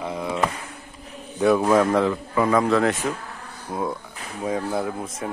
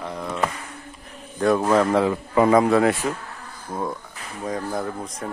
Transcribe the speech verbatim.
দেৱক মই আপোনালোকক প্ৰণাম জনাইছোঁ। মই আপোনাৰ মোৰ